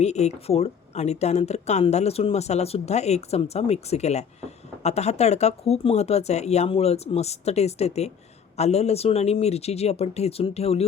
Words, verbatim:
मी एक फोड आणि त्यानंतर कांदा लसूण मसालासुद्धा एक चमचा मिक्स केला आहे. आता हा तडका खूप महत्त्वाचा आहे, यामुळंच मस्त टेस्ट येते. आलं लसूण आणि मिरची जी आपण ठेचून ठेवली